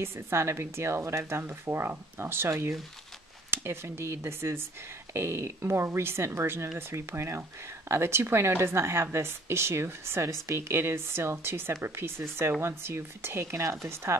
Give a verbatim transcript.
It's not a big deal. What I've done before, I'll, I'll show you if indeed this is a more recent version of the three point oh. Uh, the two point oh does not have this issue, so to speak. It is still two separate pieces, so once you've taken out this top